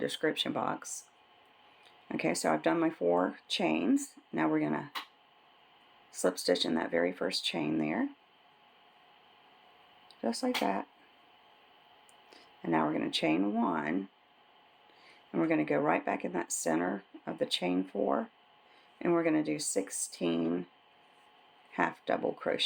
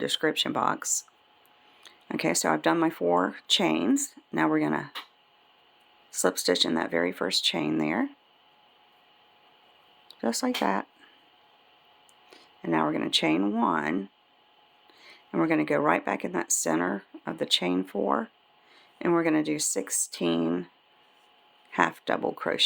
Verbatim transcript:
description box. Okay, so I've done my four chains. Now we're going to slip stitch in that very first chain there, just like that. And now we're going to chain one, and we're going to go right back in that center of the chain four, and we're going to do sixteen half double crochet.